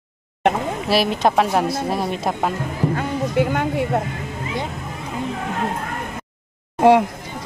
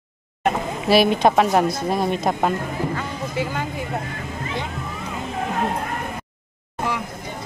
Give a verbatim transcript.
नै मिथा पान जानोसै जोङो मिथा पान आंबो बेग नांगौ एबार अ